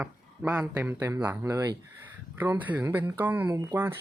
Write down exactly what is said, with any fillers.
บ้านเต็มเต็มหลังเลยรวมถึงเป็นกล้องมุมกว้าง